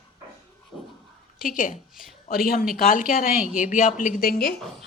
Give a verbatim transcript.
ठीक है। और ये हम निकाल क्या रहे हैं ये भी आप लिख देंगे।